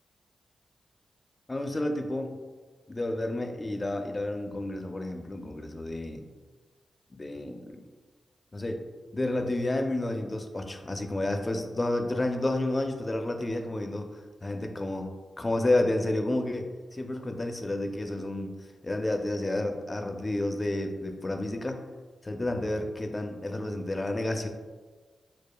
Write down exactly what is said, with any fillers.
A mí me gusta el tipo de volverme e ir a, ir a ver un congreso, por ejemplo, un congreso de, de, no sé, de relatividad en mil novecientos ocho, así como ya después, dos, tres años, dos años, dos años después de la relatividad, como viendo la gente cómo, cómo se debatía en serio, como que siempre nos cuentan historias de que eso es un, eran debates hacia arretidos de, de pura física. Es interesante ver qué tan efervescente era la negación